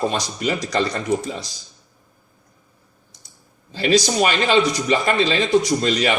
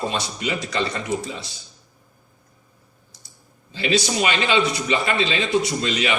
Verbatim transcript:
koma sembilan dikalikan dua belas. Nah ini semua ini kalau dijumlahkan nilainya tujuh miliar